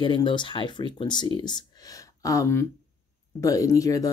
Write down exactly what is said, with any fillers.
getting those high frequencies. Um, but and you hear the